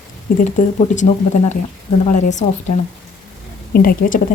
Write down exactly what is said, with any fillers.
ഇതെടുത്ത് പൊട്ടിച്ച് നോക്കുമ്പോൾ തന്നെ അറിയാം ഇതൊന്ന് വളരെ സോഫ്റ്റാണ്. ഉണ്ടാക്കി വെച്ചപ്പോൾ